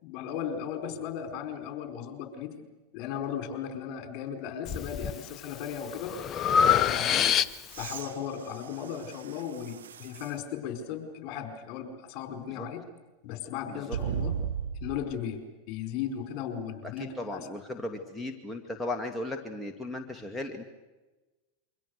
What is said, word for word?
بقى الاول الاول بس ببدا اتعلم الاول واظبط دنيتي، لان انا برضه مش هقول لك ان انا جامد، لا انا لسه بادئ يعني، لسه في سنه ثانيه وكده. يعني بحاول اطور على قد ما اقدر ان شاء الله، وهي فعلا ستيب باي ستيب. الواحد في الاول بيبقى صعب الدنيا عليه، بس بعد كده ان شاء بالظبط. الله النولج بي- بيزيد وكده، والدنيا اكيد بتبقى طبعا، اسهل. والخبره بتزيد. وانت طبعا عايز اقول لك ان طول ما انت شغال انت